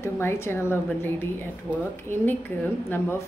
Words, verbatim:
To my channel Urban Lady at Work. இன்னைக்கு நம்ம